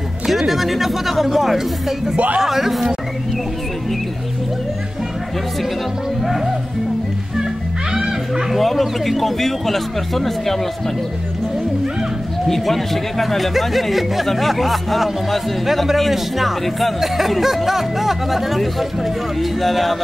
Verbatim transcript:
Yo no tengo ni una foto con Wolf. Wolf. Yo no sé qué. Yo hablo porque convivo con las personas que hablan español. Y cuando llegué acá en Alemania y mis amigos eran nomás eh, latinos, americanos, puros, ¿no? Y la, la, la